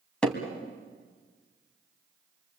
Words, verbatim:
(no speech)